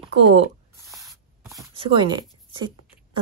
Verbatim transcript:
構、すごいね、